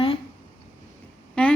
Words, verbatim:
ฮะ